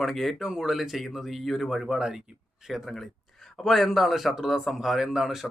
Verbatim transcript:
ആണെങ്കിൽ ഏറ്റവും കൂടുതൽ ചെയ്യുന്നത് ഈ ഒരു വഴിപാടായിരിക്കും ക്ഷേത്രങ്ങളിൽ. അപ്പോൾ എന്താണ് ശത്രുതാ സംഹാരം, എന്താണ്